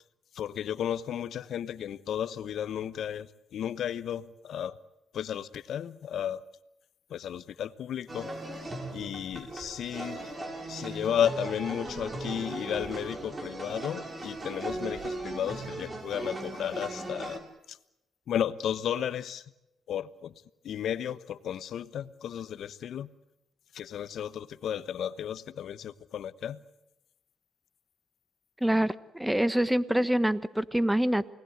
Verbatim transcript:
porque yo conozco mucha gente que en toda su vida nunca, nunca ha ido a, pues al hospital, a, pues al hospital público, y sí se lleva también mucho aquí ir al médico privado, y tenemos médicos privados que llegan a cobrar hasta, bueno, dos dólares por, y medio por consulta, cosas del estilo, que suelen ser otro tipo de alternativas que también se ocupan acá. Claro, eso es impresionante porque imagínate,